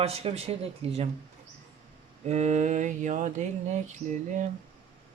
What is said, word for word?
Başka bir şey de ekleyeceğim. Ee, ya değil, ne ekleyelim?